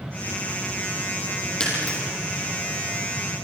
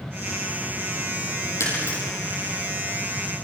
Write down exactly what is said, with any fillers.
(no speech)